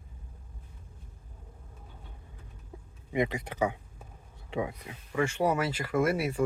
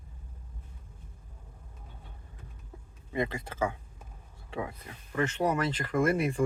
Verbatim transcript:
Якась така ситуація. Пройшло менше хвилини і